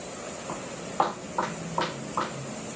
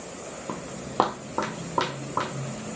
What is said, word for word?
(no speech)